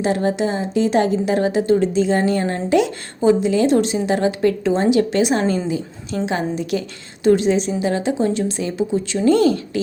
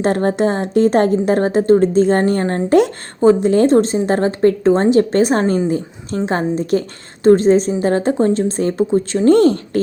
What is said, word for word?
తర్వాత టీ తాగిన తర్వాత తుడిద్ది కానీ అని అంటే వద్దులే తుడిసిన తర్వాత పెట్టు అని చెప్పేసి అనింది. ఇంకా అందుకే తుడిసేసిన తర్వాత కొంచెం సేపు కూర్చుని టీ